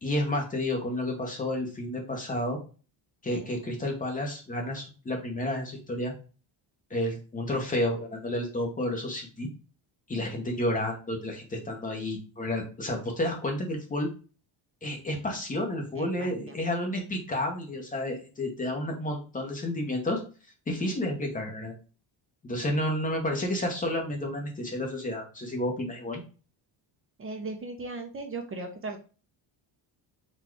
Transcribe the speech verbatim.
Y es más, te digo, con lo que pasó el fin de pasado, que, que Crystal Palace gana su- la primera vez en su historia el- un trofeo, ganándole al todopoderoso City, y la gente llorando, la gente estando ahí, ¿verdad? O sea, vos te das cuenta que el fútbol es, es pasión, el fútbol es, es algo inexplicable, o sea, te, te da un montón de sentimientos difíciles de explicar, ¿verdad? Entonces no, no me parece que sea solamente una anestesia de la sociedad, no sé si vos opinas igual. Eh, definitivamente yo creo que tal